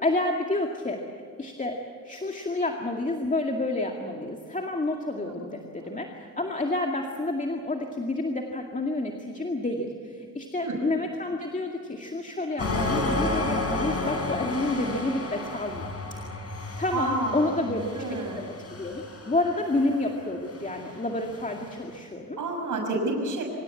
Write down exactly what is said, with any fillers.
Ali abi diyor ki işte şunu şunu yapmalıyız, böyle böyle yapmalıyız. Hemen not alıyorum defterime. Ama Ali abi aslında benim oradaki birim departmanı yöneticim değil. İşte Mehmet amca diyordu ki şunu şöyle yapmalıyız, bunu böyle yapmalıyız. Bak bu Ali'nin dediğini dikkate alma. Tamam, onu da böyle bir şekilde hatırlıyorum. Bu arada bilim yapıyoruz yani, laboratuvarda çalışıyorum. Aa, teknik bir şey.